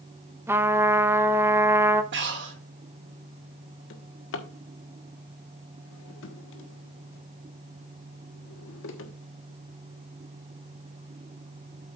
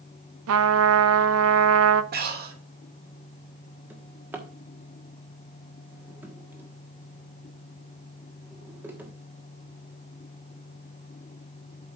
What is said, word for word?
(no speech)